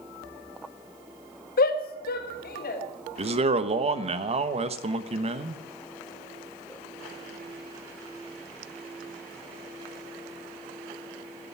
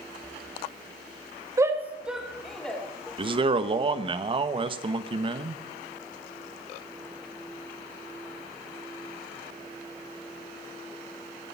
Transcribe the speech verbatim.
Is there a law now? Asked the Monkey Man.